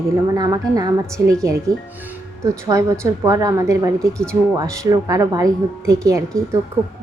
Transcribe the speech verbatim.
দিল, মানে আমাকে না আমার ছেলেকে আর কি। তো ছয় বছর পর আমাদের বাড়িতে কিছু আসলো কারো বাড়ি থেকে আর কি। তো খুব